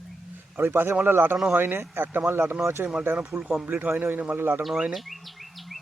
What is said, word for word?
আর ওই পাশের মালটা লাটানো হয়নি, একটা মাল লাটানো আছে, ওই মালটা এখনো ফুল কমপ্লিট হয়নি, ওই মালটা লাটানো হয়নি।